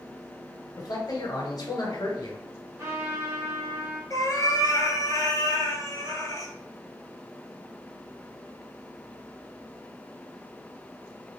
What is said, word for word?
Reflect that your audience will not hurt you.